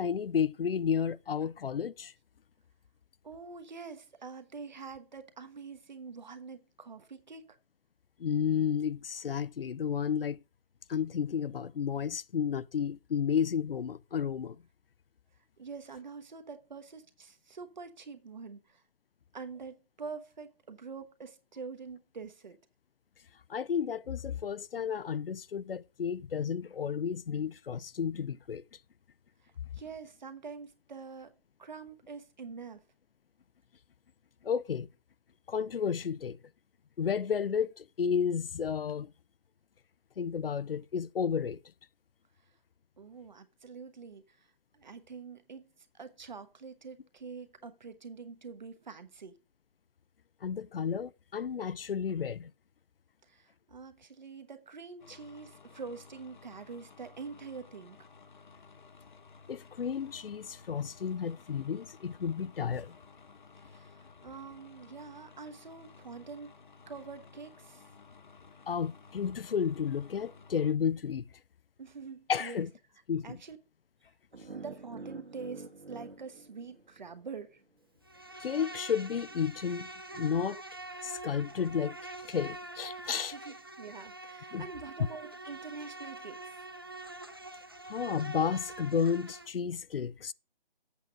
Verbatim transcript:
Tiny bakery near our college. Oh, yes, uh, they had that amazing walnut coffee cake. Mm, exactly. The one like I'm thinking about moist, nutty, amazing aroma. aroma. Yes, and also that was a super cheap one, and that perfect broke student dessert. I think that was the first time I understood that cake doesn't always need frosting to be great. Yes, sometimes the crumb is enough. Okay, controversial take. Red velvet is, uh, think about it, is overrated. Oh, absolutely. I think it's a chocolated cake uh, pretending to be fancy. And the color, unnaturally red. Actually, the cream cheese frosting carries the entire thing. If cream cheese frosting had feelings, it would be tired. Um, yeah, also fondant covered cakes. Oh, beautiful to look at, terrible to eat. Yes, Excuse me. actually, the fondant tastes like a sweet rubber. Cake should be eaten, not sculpted like clay. Yeah. And what about international cakes? Ah, Basque burnt cheesecakes.